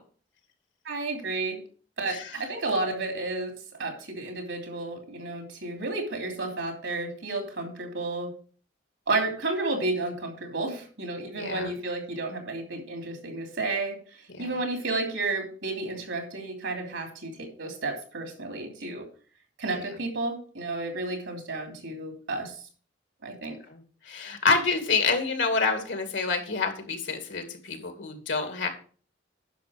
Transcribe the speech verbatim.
I agree, but I think a lot of it is up to the individual, you know, to really put yourself out there, feel comfortable or comfortable being uncomfortable, you know, even when Yeah, you feel like you don't have anything interesting to say, even yeah, when you feel like you're maybe interrupting, you kind of have to take those steps personally to connect with yeah, people. You know, it really comes down to us, I think. yeah. I do think, and you know what I was gonna say, like you have to be sensitive to people who don't have